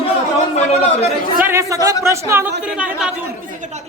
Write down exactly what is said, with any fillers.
Sir हे सगळे प्रश्न अनुत्तरित आहेत अजून.